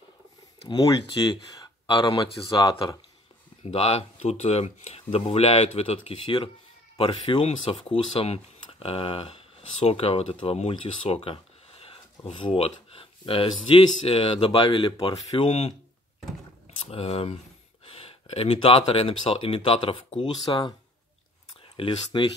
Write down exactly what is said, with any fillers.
мультиароматизатор. Да, тут э, добавляют в этот кефир парфюм со вкусом э, сока, вот этого мультисока. Вот. Э, здесь э, добавили парфюм, э, имитатор, я написал имитатор вкуса лесных